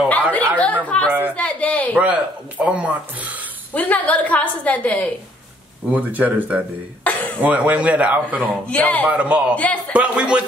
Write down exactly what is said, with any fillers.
Oh, I, I, we didn't I go remember, to Costas that day. Bruh, oh my. We did not go to Costas that day. We went to Cheddar's that day. when, when we had the outfit on. Yes. That was by the mall. Yes. But we went